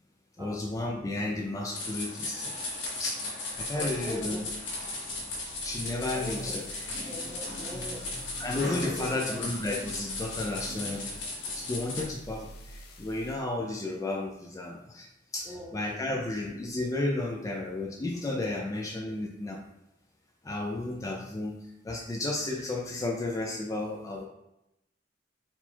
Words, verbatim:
I was the one behind the masquerade this thing. I can't really remember. She never knew. So. And even the father to look like it's his daughter as well. So they wanted to pack. But you know how all these Yoruba movies are. But I can't really, it's a very long time I watched. If not that I'm mentioning it now, I wouldn't have known. Because they just said something, something festival.